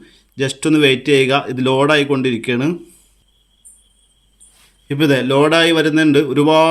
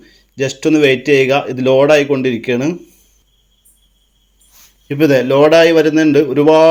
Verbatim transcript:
Just ഒന്ന് wait ചെയ്യുക. ഇത് ലോഡായിക്കൊണ്ടിരിക്കുകയാണ്. ഇപ്പോൾ ഇത് ലോഡായി വരുന്നുണ്ട്. ഒരുപാട്